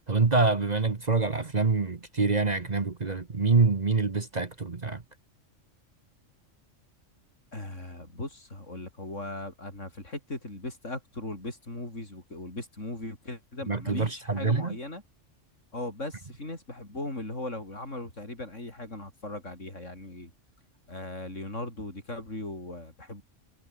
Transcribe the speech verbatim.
طب انت بما انك بتتفرج على افلام كتير يعني اجنبي وكده، مين مين البيست اكتور بتاعك؟ آه بص هقول لك. هو انا في الحته البيست اكتور والبيست موفيز وك- والبيست موفي وكده ما بتقدرش ماليش حاجه تحددها؟ معينه. اه بس في ناس بحبهم، اللي هو لو عملوا تقريبا اي حاجه انا هتفرج عليها يعني. آه ليوناردو دي كابريو، آه، بحبه